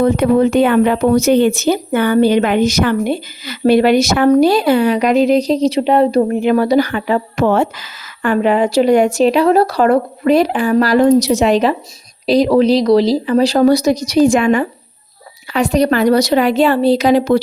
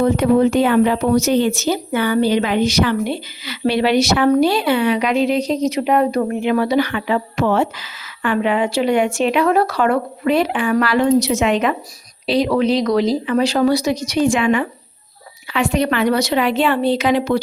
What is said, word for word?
বলতে বলতেই আমরা পৌঁছে গেছি মেয়ের বাড়ির সামনে। মেয়ের বাড়ির সামনে গাড়ি রেখে কিছুটা দু মিনিটের মতন হাঁটা পথ আমরা চলে যাচ্ছি। এটা হলো খড়গপুরের মালঞ্চ জায়গা। এই অলি গলি আমার সমস্ত কিছুই জানা। আজ থেকে পাঁচ বছর আগে আমি এখানে